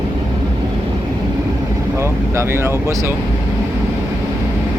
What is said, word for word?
Oh, dami yung naubos oh.